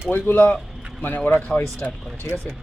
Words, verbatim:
ওইগুলা মানে ওরা খাওয়া স্টার্ট করে, ঠিক আছে।